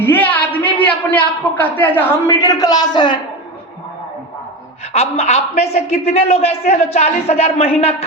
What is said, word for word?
ये आदमी भी अपने आप को कहते हैं जो हम मिडिल क्लास हैं। अब आप में से कितने लोग ऐसे हैं जो चालीस हजार महीना